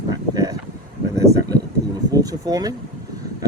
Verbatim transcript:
back there where there's that little pool of water forming.